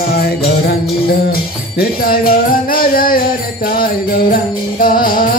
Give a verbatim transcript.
Gauranga, Nitai Gauranga Jaya, Nitai Gauranga.